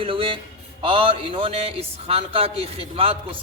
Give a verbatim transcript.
हुए और इन्होंने इस खानका की खिदमत को